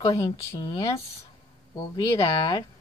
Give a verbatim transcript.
correntinhas, vou virar